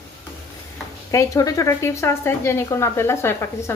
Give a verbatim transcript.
काही छोटे छोटे टिप्स असतात जेणेकरून आपल्याला स्वयंपाकाची